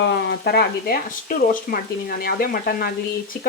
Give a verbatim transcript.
ಥರ ಆಗಿದೆ. ಅಷ್ಟು ರೋಸ್ಟ್ ಮಾಡ್ತೀನಿ ನಾನು. ಯಾವುದೇ ಮಟನ್ ಆಗಲಿ ಚಿಕನ್